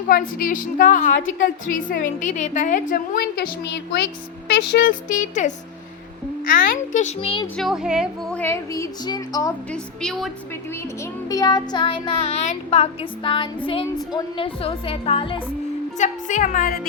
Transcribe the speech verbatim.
constitution का article तीन सौ सत्तर देता है जम्मू एंड कश्मीर को एक स्पेशल स्टेटस, एंड कश्मीर जो है वो है reason of disputes between India, China and Pakistan since उन्नीस सौ सैंतालीस, जब से हमारे